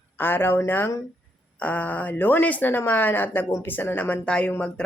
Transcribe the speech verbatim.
Araw ng uh, Lunes na naman at nag-umpisa na naman tayong mag